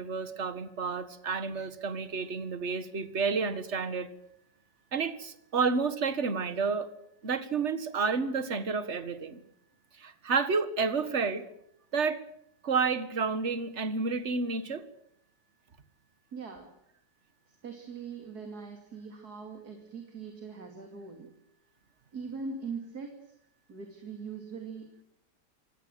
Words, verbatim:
rivers carving paths, animals communicating in the ways we barely understand it. And it's almost like a reminder that humans aren't the center of everything. Have you ever felt that quiet grounding and humility in nature? Yeah, especially when I see how every creature has a role. Even insects, which we usually